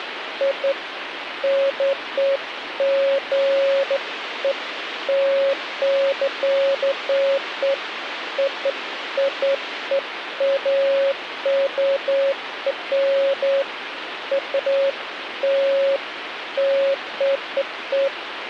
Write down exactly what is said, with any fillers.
(no speech)